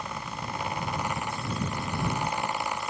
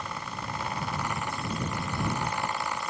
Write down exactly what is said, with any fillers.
(no speech)